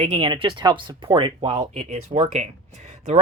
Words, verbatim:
and it just helps support it while it is working. The